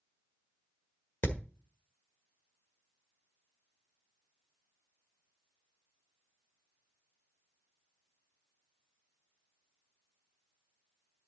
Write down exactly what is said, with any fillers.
(no speech)